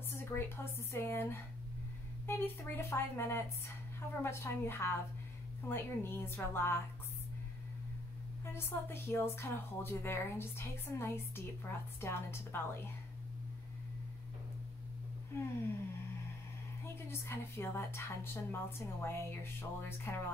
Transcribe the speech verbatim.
This is a great pose to stay in maybe three to five minutes, however much time you have, and let your knees relax. And just let the heels kind of hold you there, and just take some nice deep breaths down into the belly. Hmm. You can just kind of feel that tension melting away, your shoulders kind of relax.